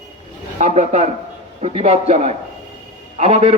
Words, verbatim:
আমরা তার প্রতিবাদ জানাই। আমাদের